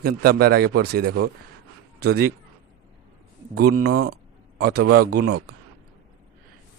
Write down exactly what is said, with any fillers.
কিন্তু আমরা আগে পড়ছি, দেখো যদি গুণ্য অথবা গুণক